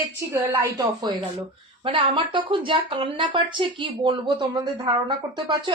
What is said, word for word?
দেখছি light off হয়ে গেল, মানে আমার তখন যা কান্না পাচ্ছে কি বলবো, তোমাদের ধারণা করতে পারছো।